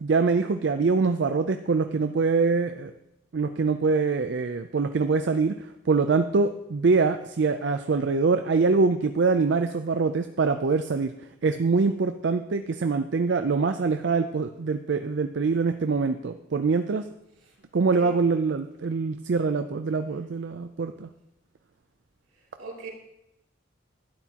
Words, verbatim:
ya me dijo que había unos barrotes con los que no puede, los que no puede, eh, por los que no puede salir. Por lo tanto, vea si a, a su alrededor hay algo que pueda animar esos barrotes para poder salir. Es muy importante que se mantenga lo más alejada del, del, del peligro en este momento. Por mientras, ¿cómo le va con el, el cierre de la, de, la, de la puerta? Ok.